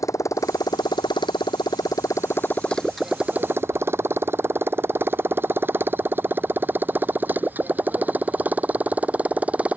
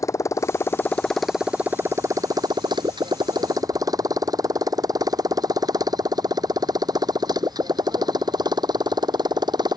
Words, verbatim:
(no speech)